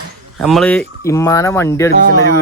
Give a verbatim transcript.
നമ്മള് ഇമ്മാനെ വണ്ടി അടുപ്പിക്കുന്ന ഒരു